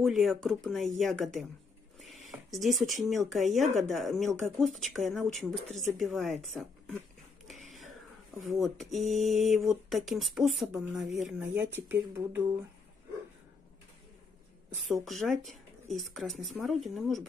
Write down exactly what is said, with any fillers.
более крупной ягоды. Здесь очень мелкая ягода, мелкая косточка, и она очень быстро забивается. Вот. И вот таким способом, наверное, я теперь буду сок жать из красной смородины, может быть,